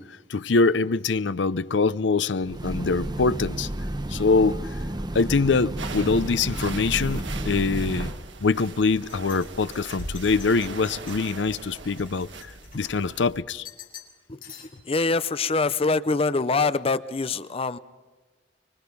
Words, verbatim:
to hear everything about the cosmos and, and their portents. So I think that with all this information, uh, we complete our podcast from today. There, it was really nice to speak about these kind of topics. Yeah, yeah, for sure. I feel like we learned a lot about these um